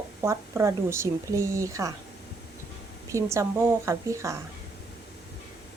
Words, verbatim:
วัดประดู่ฉิมพลีค่ะพิมพ์จัมโบ้ค่ะพี่ค่ะ